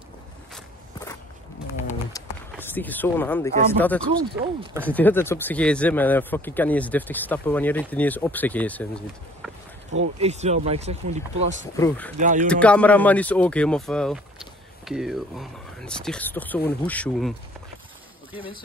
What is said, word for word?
Stieke zo'n handig. Hij, ah, zit altijd op, hij zit altijd op zijn gsm en fucking kan niet eens deftig stappen wanneer hij het niet eens op zijn gsm zit. Bro, echt wel, maar ik zeg gewoon die plastic. Bro, ja, de cameraman is ook helemaal vuil. Oké, okay, het is toch zo'n hoesje. Oké okay, mensen.